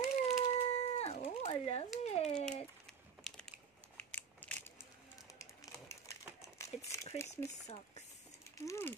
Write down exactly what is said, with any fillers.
Oh, I love it. It's Christmas socks. Mm.